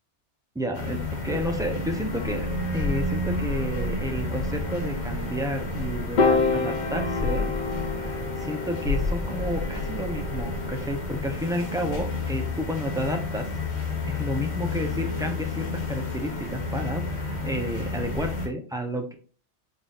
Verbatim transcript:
Ya, es que no sé, yo siento que eh, siento que el concepto de cambiar y de adaptarse, siento que son como casi lo mismo, ¿cachai? Porque al fin y al cabo, eh, tú cuando te adaptas, es lo mismo que decir cambias ciertas características para eh, adecuarte a lo que